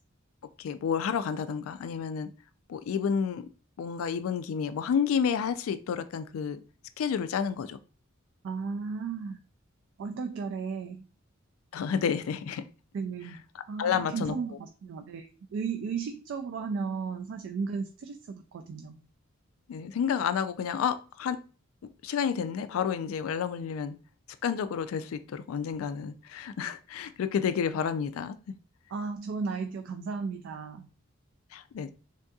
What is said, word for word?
이렇게 뭘 하러 간다든가 아니면은 뭐 입은 뭔가 입은 김에 뭐 한 김에 할 수 있도록 약간 그 스케줄을 짜는 거죠. 아. 얼떨결에. 아 네네. 네네. 아 알람 맞춰 괜찮은 것 놓고. 같아요. 네. 의 의식적으로 하면 사실 은근 스트레스 받거든요. 예. 생각 안 하고 그냥 '아 한 시간이 됐네.' 바로 인제 알람 울리면 습관적으로 될 수 있도록 언젠가는 그렇게 되기를 바랍니다. 네. 아 좋은 아이디어 감사합니다. 네.